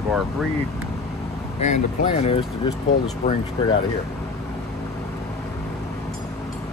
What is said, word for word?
bar free, and the plan is to just pull the spring straight out of here.